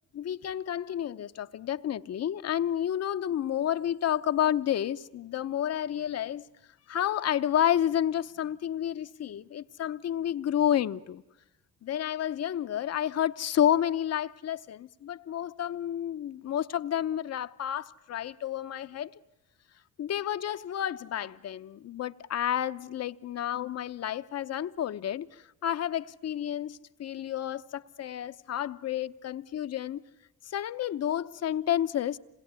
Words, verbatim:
We can continue this topic definitely. And you know, the more we talk about this, the more I realize how advice isn't just something we receive, it's something we grow into. When I was younger, I heard so many life lessons, but most of them, most of them ra- passed right over my head. They were just words back then, but as like now my life has unfolded, I have experienced failure, success, heartbreak, confusion. Suddenly those sentences